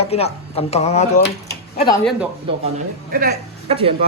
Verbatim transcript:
cái nào cầm cầm ra thôi. Cái tờ hiện độ độ còn đấy. Cái này cắt hiểm vào.